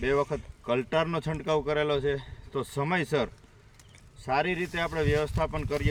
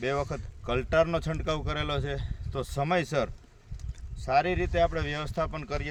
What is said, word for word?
બે વખત કલ્ટરનો છંટકાવ કરેલો છે. તો સમયસર સારી રીતે આપણે વ્યવસ્થાપન કરીએ